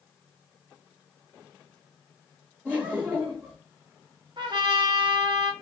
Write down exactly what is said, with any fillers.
(no speech)